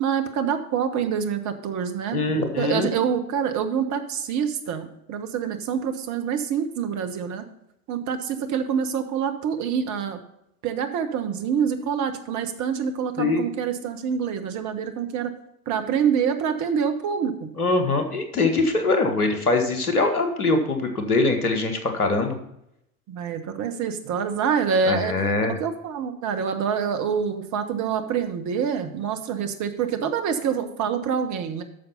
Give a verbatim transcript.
Na época da Copa, em dois mil e quatorze, né? Eu, Uhum. eu- cara, eu vi um taxista, para você ver, né, que são profissões mais simples no Brasil, né? Um taxista que ele começou a colar, tu, e, a pegar cartãozinhos e colar, tipo, na estante ele colocava como que Sim. era estante em inglês, na geladeira como que era, para aprender, para atender o público. Aham. E tem que. Ué, ele faz isso, ele amplia o público dele, é inteligente pra caramba. Mas para conhecer histórias, ah, é, é, é o que eu É. falo, cara. Eu adoro eu- o fato de eu aprender, mostra o respeito, porque toda vez que eu falo para alguém, né?